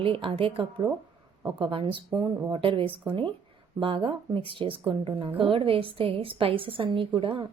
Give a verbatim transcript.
మళ్ళీ అదే కప్లో ఒక వన్ స్పూన్ వాటర్ వేసుకొని బాగా మిక్స్ చేసుకుంటున్నాను. కర్డ్ వేస్తే స్పైసెస్ అన్నీ కూడా